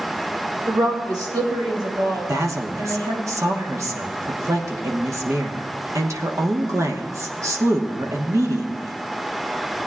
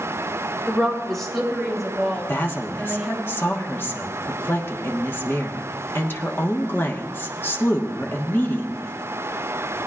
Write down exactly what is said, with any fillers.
The rock was slippery as a ball. Basilisk saw herself reflected in this mirror, and her own glance slew her immediately.